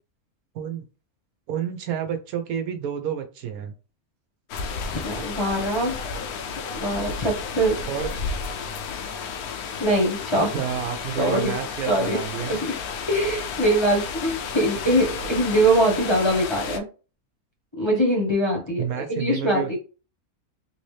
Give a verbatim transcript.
उन उन छह बच्चों के भी दो दो बच्चे हैं। बारह और छत्तीस। और नहीं चौ अच्छा, आपने तो सॉरी मैथ के सॉरी बता दिया। मेरी बात हिंदी हिंदी में बहुत ही ज्यादा बेकार है। मुझे हिंदी में आती है, मैथ्स हिंदी इंग्लिश में में भी। आती।